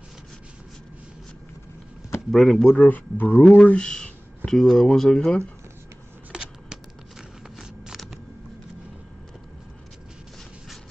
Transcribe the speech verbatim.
Brandon Woodruff, Brewers to uh, one seventy-five.